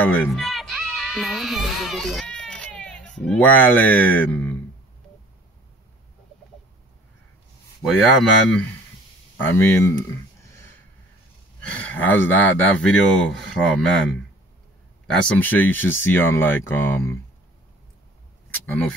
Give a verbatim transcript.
Wildin'. Wildin'. But yeah, man. I mean, how's that that video? Oh man, that's some shit you should see on like um. I don't know if